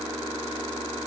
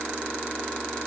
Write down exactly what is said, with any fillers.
(no speech)